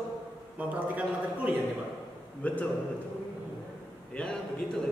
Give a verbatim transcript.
memperhatikan materi kuliah nih Pak. Betul, betul. Ya begitu.